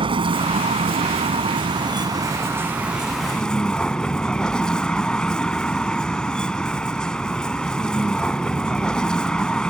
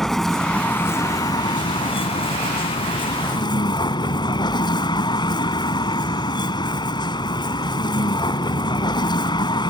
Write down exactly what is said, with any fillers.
(no speech)